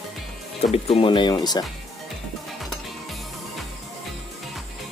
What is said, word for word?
Kabit ko muna yung isa.